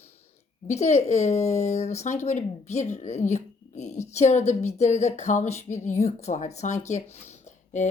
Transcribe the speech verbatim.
Bir de, eee, sanki böyle bir yık iki arada bir derede kalmış bir yük var. Sanki, eee